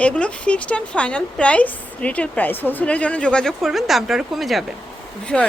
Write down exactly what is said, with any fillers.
এগুলো fixed and final price, retail price. হোলসেলের জন্য যোগাযোগ করবেন, দামটা আরও কমে যাবে।